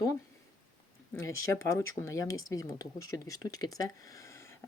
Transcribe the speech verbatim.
то ще парочку в наявність візьму, тому що дві штучки – це